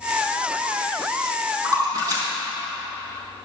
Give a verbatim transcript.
(no speech)